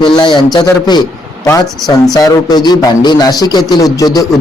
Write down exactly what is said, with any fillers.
यांच्यातर्फे पाच संसारोपयोगी भांडी नाशिक येथील उद्योग